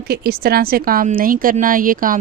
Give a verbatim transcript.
कि इस तरह से काम नहीं करना, ये काम